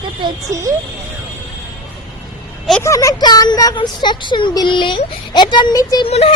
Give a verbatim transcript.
পেয়েছি এখানে একটা আন্ডার কনস্ট্রাকশন বিল্ডিং, এটার নিচে মনে হয়